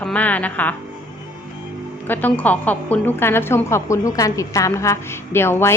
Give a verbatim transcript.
พม่านะคะก็ต้องขอขอบคุณทุกการรับชมขอบคุณทุกการติดตามนะคะเดี๋ยวไว้